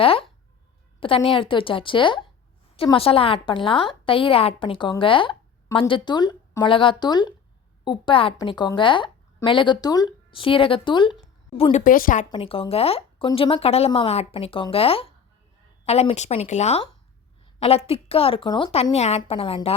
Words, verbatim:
இப்போ தனியாக எடுத்து வச்சாச்சு. மசாலா ஆட் பண்ணலாம். தயிர் ஆட் பண்ணிக்கோங்க. மஞ்சத்தூள், மிளகாத்தூள், உப்பை ஆட் பண்ணிக்கோங்க. மிளகுத்தூள், சீரகத்தூள், பூண்டு பேஸ்ட் ஆட் பண்ணிக்கோங்க. கொஞ்சமாக கடலை மாவு ஆட் பண்ணிக்கோங்க. நல்லா மிக்ஸ் பண்ணிக்கலாம். நல்லா திக்காக இருக்கணும், தண்ணி ஆட் பண்ண வேண்டாம்.